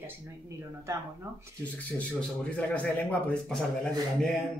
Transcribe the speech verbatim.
y así no, ni lo notamos, ¿no? Si, si, si os aburrís de la clase de lengua podéis pasar adelante también.